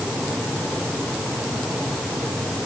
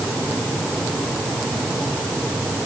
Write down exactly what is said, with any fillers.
(no speech)